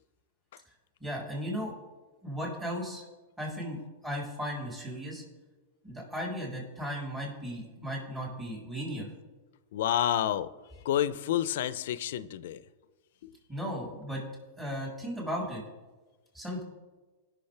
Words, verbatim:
Yeah, and you know what else I find I find mysterious? The idea that time might be might not be linear. Wow, going full science fiction today. No, but uh, think about it. Some